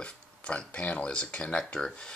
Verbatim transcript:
The front panel is a connector